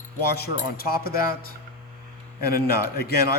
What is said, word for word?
washer on top of that, and a nut. Again, I